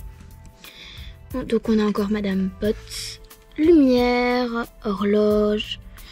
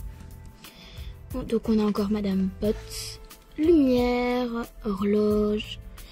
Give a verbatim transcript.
Donc on a encore Madame Potts, lumière, horloge,